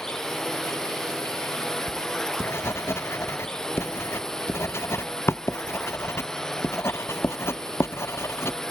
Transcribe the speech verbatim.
(no speech)